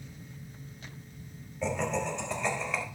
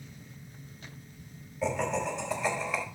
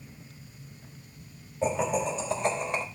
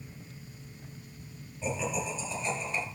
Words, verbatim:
(no speech)